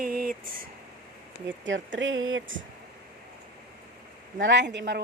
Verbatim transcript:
Treats. Get your treats. Nara, hindi marunong.